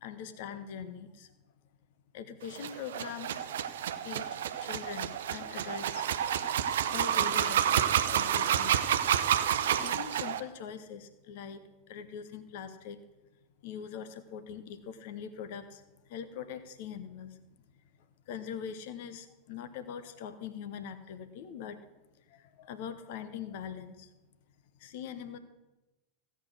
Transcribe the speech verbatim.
understand their needs. Education programs teach children and adults in daily life everything. Even simple choices like reducing plastic use or supporting eco friendly products help protect sea animals. Conservation is not about stopping human activity but about finding balance. Sea animals